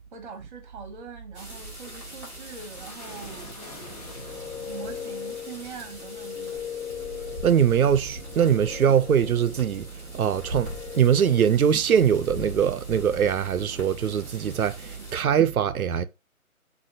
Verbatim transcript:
和导师讨论，然后收集数据，然后模型训练等等。那你们要那你们需要会就是自己啊、呃、创，你们是研究现有的那个那个 A I， 还是说就是自己在开发 A I？